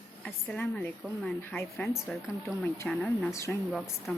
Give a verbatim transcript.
Assalamu alaikum and hi friends, welcome to my channel Nasreen Vlogs.